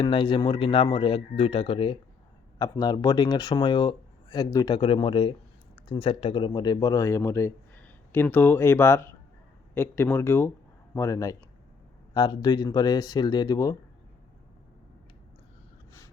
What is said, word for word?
নাই যে মুরগি না মরে এক দুইটা করে, আপনার বোর্ডিংয়ের সময়ও এক দুইটা করে মরে, তিন চারটা করে মরে, বড় হয়ে মরে, কিন্তু এইবার একটি মুরগিও মরে নাই। আর দুই দিন পরে সিল দিয়ে দিব।